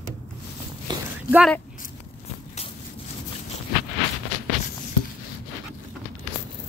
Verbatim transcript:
Got it.